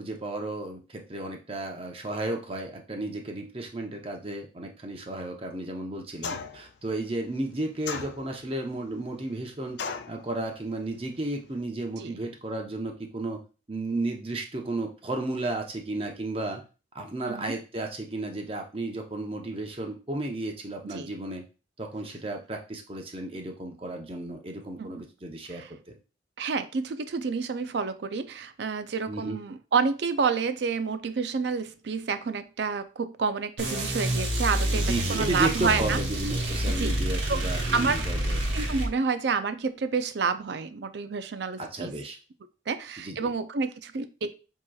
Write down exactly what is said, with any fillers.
খুঁজে পাওয়ারও ক্ষেত্রে অনেকটা আ সহায়ক হয়। একটা নিজেকে রিফ্রেশমেন্ট এর কাজে অনেকখানি সহায়ক আপনি যেমন বলছিলেন। তো এই যে নিজেকে যখন আসলে মোট মোটিভেশন আ করা কিংবা নিজেকেই একটু নিজে জি। মোটিভেট করার জন্য কি কোনো নির্দিষ্ট কোনো ফর্মুলা আছে কিনা? কিংবা আপনার হু, হু। আয়ত্তে আছে কিনা যেটা আপনি যখন মোটিভেশন কমে গিয়েছিল আপনার জি। জীবনে তখন সেটা প্র্যাকটিস করেছিলেন এরকম করার জন্য? এরকম কোনো হুম। কিছু যদি শেয়ার করতেন। হ্যাঁ, কিছু, কিছু জিনিস আমি ফলো করি। আ হু, যেরকম হু। অনেকেই বলে যে মোটিভেশনাল স্পিচ এখন একটা খুব কমন একটা জিনিস হয়ে গিয়েছে। আদতে জি, এটাতে জি। কোনো এটি লাভ দেখতেও হয় পাওয়া না। যায় বিভিন্ন সোশ্যাল জি। মিডিয়া তো কিংবা বিভিন্ন আমার জায়গায়। কিন্তু মনে হয় যে আমার ক্ষেত্রে বেশ লাভ হয় মোটিভেশনাল আচ্ছা স্পিচ বেশ। করতে জি, জি। এবং ওখানে কিছু, কিছু টেক